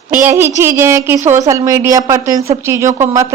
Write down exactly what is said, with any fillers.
यही चीजें हैं कि सोशल मीडिया पर तो इन सब चीजों को मत